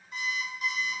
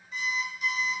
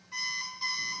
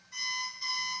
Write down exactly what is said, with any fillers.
(no speech)